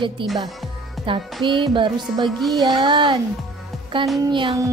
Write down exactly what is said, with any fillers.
tiba, tapi baru sebagian. Kan yang